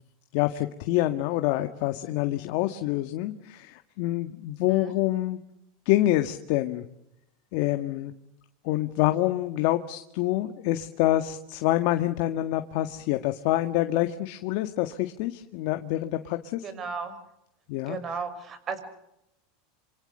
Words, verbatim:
ja, affektieren, ne, oder etwas innerlich auslösen. Hm, Mhm. worum ging es denn? Ähm, und warum glaubst du, ist das zweimal hintereinander passiert? Das war in der gleichen Schule, ist das richtig? In der während der Praxis? Genau, Ja. genau. Also